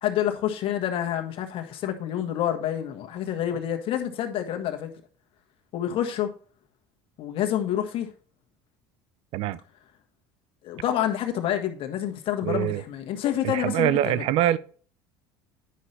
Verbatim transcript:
حد يقول لك خش هنا، ده انا ه- مش عارف هكسبك مليون دولار باين، وحاجات الغريبه ديت، في ناس بتصدق الكلام ده على فكره، وبيخشوا وجهازهم بيروح فيه. تمام. وطبعا دي حاجه طبيعيه جدا، لازم تستخدم برامج آه، الحمايه. انت شايف ايه تاني مثلا الحمايه، ممكن لا تعمله؟ الحمايه